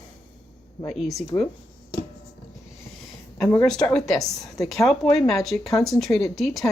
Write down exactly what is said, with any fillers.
my Easy Glue. And we're going to start with this, the Cowboy Magic Concentrated Detangle